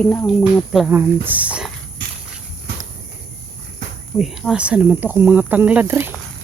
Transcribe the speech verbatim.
na ang mga plants. Uy, asa naman to kung mga tanglad re.